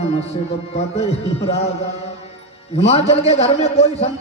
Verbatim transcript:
नसीब पद हिमाचल के घर में कोई संत